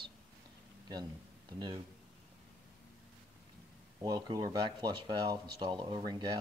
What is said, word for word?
Again, the new oil cooler back flush valve, install the O-ring gasket.